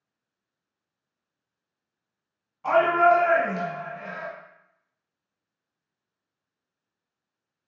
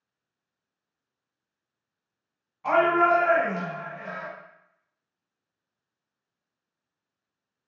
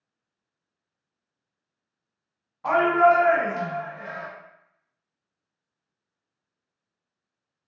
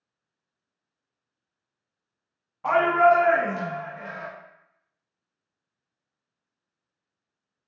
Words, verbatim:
Are you ready?